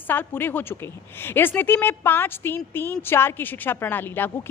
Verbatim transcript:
साल पूरे हो चुके हैं। इस नीति में पाँच तीन तीन चार की शिक्षा प्रणाली लागू की